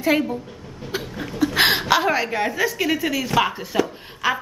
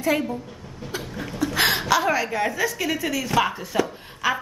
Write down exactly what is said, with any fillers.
table. All right, guys, let's get into these boxes. So I